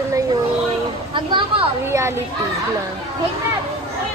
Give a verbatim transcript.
na yung reality na